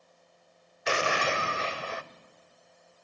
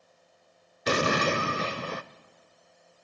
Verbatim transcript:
(no speech)